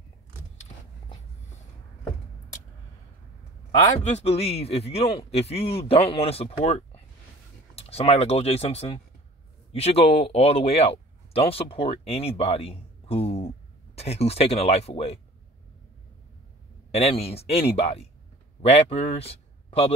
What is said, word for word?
I just believe if you don't if you don't want to support somebody like O J Simpson, you should go all the way out. Don't support anybody who t- who's taking a life away. And that means anybody. Rappers,